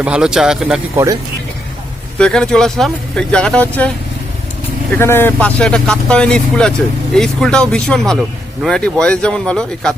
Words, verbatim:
ভালো চা নাকি করে। তো এখানে চলে আসলাম। এই জায়গাটা হচ্ছে এখানে পাশে একটা কাত্তায়নী স্কুল আছে, এই স্কুলটাও ভীষণ ভালো। নৈহাটি বয়েজ যেমন ভালো, এই